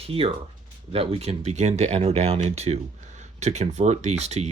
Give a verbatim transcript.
here that we can begin to enter down into to convert these to